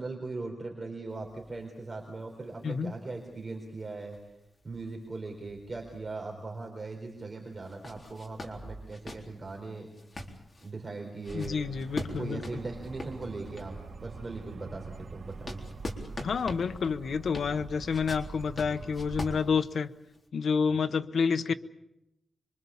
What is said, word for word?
कोई road trip रही हो आपके फ्रेंड्स के साथ में हो, फिर आपने क्या क्या एक्सपीरियंस किया है म्यूजिक को लेके, क्या किया, आप वहाँ गए जिस जगह पे जाना था आपको, वहाँ पे आपने कैसे कैसे गाने डिसाइड किए? जी जी बिल्कुल कोई ऐसे बिल्कुल डेस्टिनेशन को लेके आप पर्सनली कुछ बता सकते तो बताइए। हाँ बिल्कुल, ये तो हुआ है। जैसे मैंने आपको बताया कि वो जो मेरा दोस्त है जो मतलब प्लेलिस्ट के